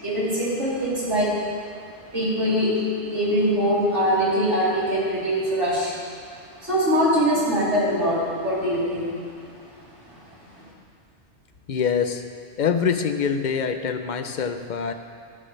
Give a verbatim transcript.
Even simple things like people leaving home are little early can reduce rush. So small changes matter a lot. What do you think? Yes, every single day I tell myself uh,